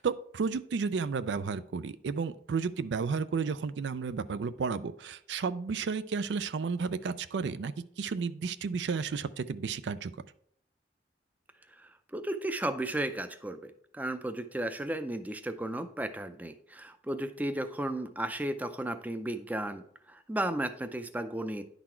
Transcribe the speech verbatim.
তো প্রযুক্তি যদি আমরা ব্যবহার করি এবং প্রযুক্তি ব্যবহার করে যখন কিনা আমরা ব্যাপারগুলো পড়াবো, সব বিষয়ে কি আসলে সমানভাবে কাজ করে? নাকি কিছু নির্দিষ্ট বিষয় আসলে সবচাইতে বেশি কার্যকর? প্রযুক্তি সব বিষয়ে কাজ করবে, কারণ প্রযুক্তির আসলে নির্দিষ্ট কোনো প্যাটার্ন নেই। প্রযুক্তি যখন আসে তখন আপনি বিজ্ঞান বা ম্যাথমেটিক্স বা গণিত